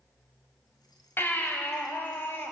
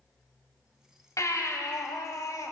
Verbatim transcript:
(no speech)